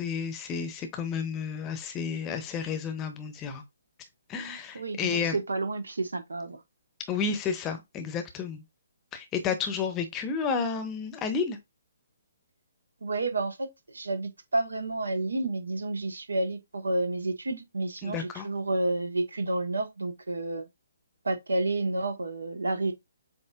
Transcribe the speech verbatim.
Et c'est c'est quand même, heu, assez assez raisonnable, on dira. Oui, Et donc heu c'est pas loin et puis c'est sympa à voir. Oui, c'est ça, exactement. Et tu as toujours vécu, hem, à Lille? Ouais, bah, en fait, j'habite pas vraiment à Lille, mais disons que j'y suis allée pour, heu, mes études, mais sinon j'ai D'accord. toujours, heu, vécu dans le nord, donc heu, Pas-de-Calais, nord, heu, la ré